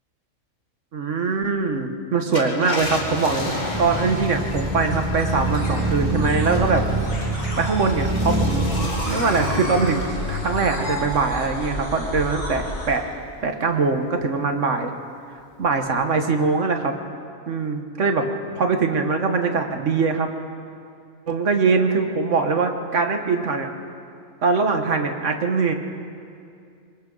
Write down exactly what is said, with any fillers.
อืมมันสวยมากเลยครับผมบอกเลยตอนนั้นที่เนี่ยผมไปนะครับไปสามวันสองคืนใช่ไหมแล้วก็แบบไปข้างบนเนี่ยเพราะผมไม่ว่าอะไรคือตอนถึงครั้งแรกอาจจะไปบ่ายอะไรเงี้ยครับก็เดินมาตั้งแต่แปดแปดเก้าโมงก็ถึงประมาณบ่ายบ่ายสามบ่ายสี่โมงนั่นแหละครับอืมก็เลยแบบพอไปถึงเนี่ยมันก็บรรยากาศดีอะครับผมก็เย็นคือผมบอกเลยว่าการได้ปีนเขาเนี่ยตอนระหว่างทางเนี่ยอาจจะเหนื่อย